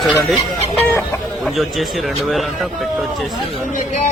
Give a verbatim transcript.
చూడండి పుంజు వచ్చేసి రెండు వేలు అంట, పెట్టు వచ్చేసి